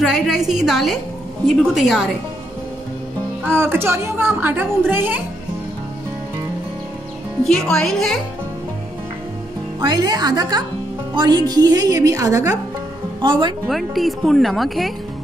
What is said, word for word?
Dry dry सी ये दालें ये बिल्कुल तैयार है। कचौरियों का हम आटा गूंथ रहे हैं। ये ऑयल है, ऑयल है आधा कप और ये घी है ये भी आधा कप और वन वन टीस्पून नमक है।